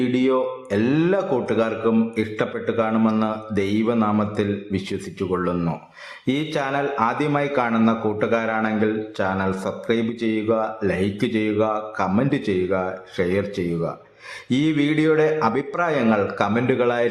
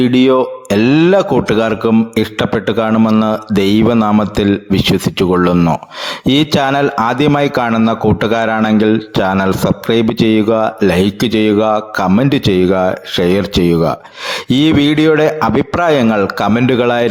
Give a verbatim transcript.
Video എല്ലാ കൂട്ടുകാർക്കും ഇഷ്ടപ്പെട്ടു കാണുമെന്ന് ദൈവനാമത്തിൽ വിശ്വസിച്ചുകൊള്ളുന്നു. ഈ ചാനൽ ആദ്യമായി കാണുന്ന കൂട്ടുകാരാണെങ്കിൽ ചാനൽ സബ്സ്ക്രൈബ് ചെയ്യുക, ലൈക്ക് ചെയ്യുക, കമൻറ്റ് ചെയ്യുക, ഷെയർ ചെയ്യുക. ഈ വീഡിയോയുടെ അഭിപ്രായങ്ങൾ കമൻറ്റുകളായി